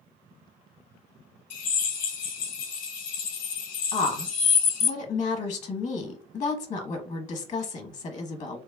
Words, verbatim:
Ah, when it matters to me, that's not what we're discussing, said Isabel